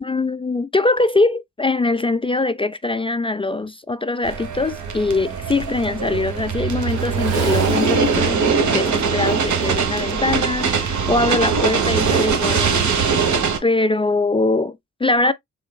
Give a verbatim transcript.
Mm, yo creo que sí, en el sentido de que extrañan a los otros gatitos y sí extrañan salir, o sea, sí hay momentos en que lo único que quieren sentir desesperados es que abro una ventana o abro la puerta y ellos ven, pero la verdad